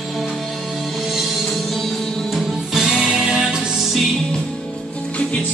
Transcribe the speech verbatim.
Fantasy, it's